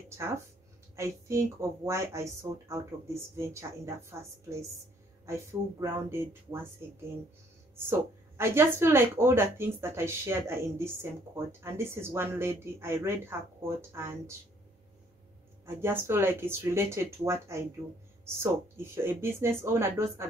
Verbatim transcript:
tough, I think of why I sought out of this venture in the first place. I feel grounded once again. So I just feel like all the things that I shared are in this same quote. And this is one lady, I read her quote and I just feel like it's related to what I do. So if you're a business owner, those are